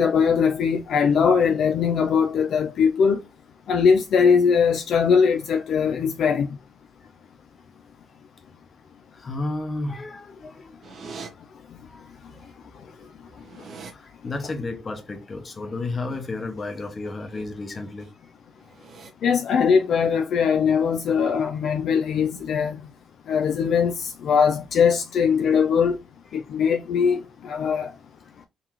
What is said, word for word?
The biography. I love uh, learning about uh, the people and lives there is a struggle. It's that uh, inspiring. Uh, that's a great perspective. So, do you have a favorite biography you have read recently? Yes, I read biography. I never saw uh, Manuel. His uh, uh, resilience was just incredible. It made me uh,